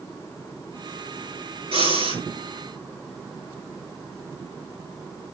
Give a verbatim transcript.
(no speech)